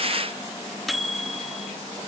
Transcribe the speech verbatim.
(no speech)